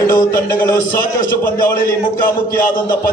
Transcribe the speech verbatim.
ಎರಡು ತಂಡಗಳು ಸಾಕಷ್ಟು ಪಂದ್ಯಾವಳಿಯಲ್ಲಿ ಮುಖಾಮುಖಿಯಾದಂತಹ